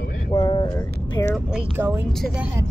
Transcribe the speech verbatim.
We're apparently going to the head